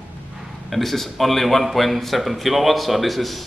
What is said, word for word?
And this is only one point seven kilowatts, so this is